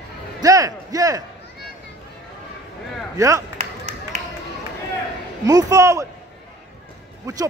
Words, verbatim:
There, yeah. Yep. Move forward with your